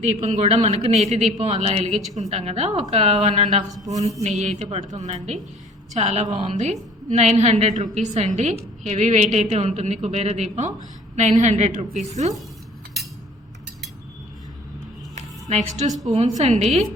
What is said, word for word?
దీపం కూడా మనకు నేతి దీపం అలా వెలిగించుకుంటాం కదా, ఒక వన్ అండ్ హాఫ్ స్పూన్ నెయ్యి అయితే పడుతుందండి. చాలా బాగుంది. నైన్ హండ్రెడ్ రూపీస్ అండి. హెవీ వెయిట్ అయితే ఉంటుంది కుబేర దీపం. Nine hundred rupees. Next spoons అండి.